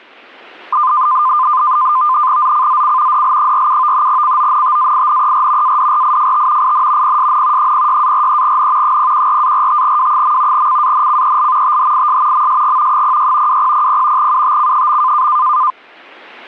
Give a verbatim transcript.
(no speech)